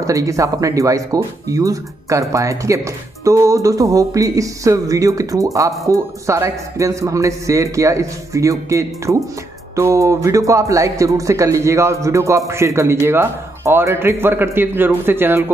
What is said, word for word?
तरीके से आप अपने डिवाइस को यूज कर पाएं। ठीक है, तो दोस्तों होपफुली इस वीडियो के थ्रू आपको सारा एक्सपीरियंस हमने शेयर किया इस वीडियो के थ्रू। तो वीडियो को आप लाइक जरूर से कर लीजिएगा और वीडियो को आप शेयर कर लीजिएगा और ट्रिक वर्क करती है तो जरूर से चैनल को